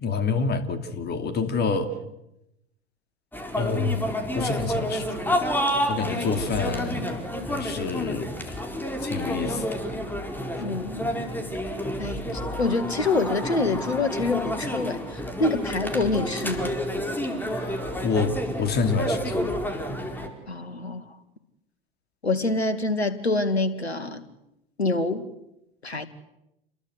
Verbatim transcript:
我还没有买过猪肉，我都不知道。呃，不是很想吃。我感觉做饭是挺有意思的。我觉得，其实我觉得这里的猪肉其实有不臭味。那个排骨你吃吗？我不是很喜欢吃猪。哦，我现在正在炖那个牛排。